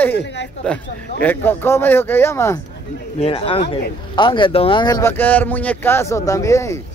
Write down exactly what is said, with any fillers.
¿Cómo me dijo que llama? Mira, Ángel. Ángel, don Ángel va a quedar muñecazo también.